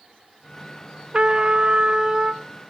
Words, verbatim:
(no speech)